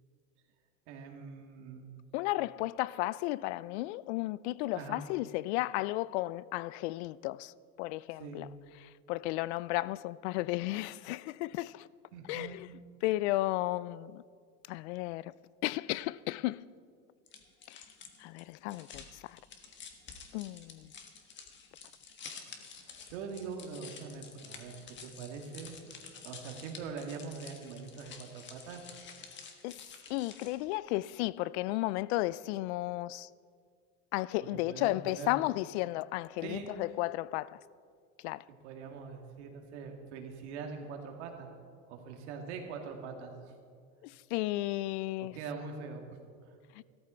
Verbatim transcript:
Una respuesta fácil para mí, un título Ajá. fácil sería algo con angelitos, por ejemplo, sí. porque lo nombramos un par de veces. Pero, a ver, a ver, déjame pensar. Mm. Yo digo una cosa, a ver, ¿qué te parece? O sea, siempre hablaríamos de animalitos de cuatro patas. Y creería que sí, porque en un momento decimos, angel, de hecho empezamos diciendo angelitos sí. de cuatro patas, claro. Y podríamos decir, no sé, felicidad en cuatro patas, o felicidad de cuatro patas. Sí. O queda muy feo.